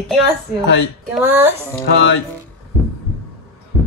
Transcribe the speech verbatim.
いきますよ。はい。いきます。はい。